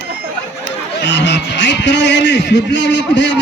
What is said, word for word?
fight करायला शुभला कुठे